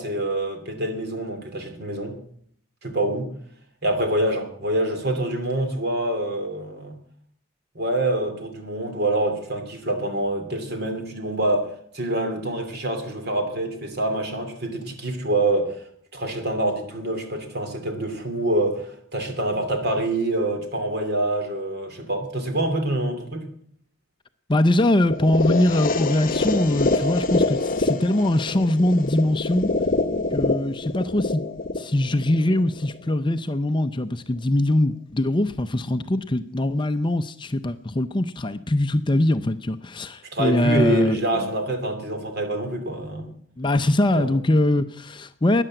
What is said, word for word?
c'est euh, péter une maison, donc tu achètes une maison, je sais pas où. Et après, voyage. hein. Voyage soit autour du monde, soit euh, ouais, euh, autour du monde, ou alors tu te fais un kiff là pendant euh, telle semaine, tu dis bon bah, tu sais, là, le temps de réfléchir à ce que je veux faire après, tu fais ça, machin, tu te fais tes petits kiffs, tu vois. euh, Tu te rachètes un ordi tout neuf, je sais pas, tu te fais un setup de fou, euh, t'achètes un appart à Paris, euh, tu pars en voyage, euh, je sais pas. Toi, c'est quoi un peu ton, ton truc? Bah déjà, euh, pour en revenir euh, aux réactions, euh, tu vois, je pense que c'est tellement un changement de dimension que je sais pas trop si, si je rirais ou si je pleurerais sur le moment, tu vois, parce que dix millions d'euros, il faut se rendre compte que normalement, si tu fais pas trop le compte, tu travailles plus du tout de ta vie, en fait, tu vois. Tu Et, travailles plus et les euh, générations d'après, enfin, tes enfants travaillent pas non plus, quoi. bah c'est ça, donc euh, ouais,